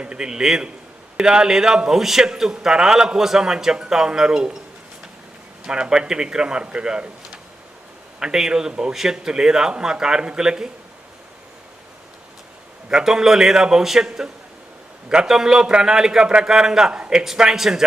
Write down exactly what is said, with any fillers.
లేదు లేదా భవిష్యత్తు తరాల కోసం అని చెప్తా ఉన్నారు మన బట్టి విక్రమార్క గారు. అంటే ఈరోజు భవిష్యత్తు లేదా మా కార్మికులకి? గతంలో లేదా భవిష్యత్తు? గతంలో ప్రణాళిక ప్రకారంగా ఎక్స్పాన్షన్